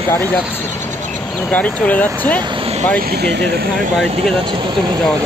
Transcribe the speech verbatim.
গাড়ি যাচ্ছে, গাড়ি চলে যাচ্ছে বাড়ির দিকে। যে দেখুন আমি বাড়ির দিকে যাচ্ছি, ততক্ষণ যাওয়া